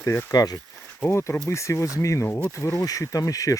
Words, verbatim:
Як кажуть, от роби сівозміну, от вирощуй там іще